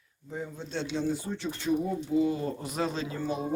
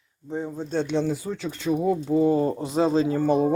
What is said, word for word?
Б М В Д для несучок. Чого? Бо зелені маловато.